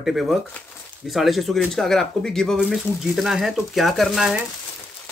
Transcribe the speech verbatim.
पे वर्क, ये साढ़े छः सौ की रेंज का। अगर आपको भी गिव अवे में सूट जीतना है तो क्या करना है,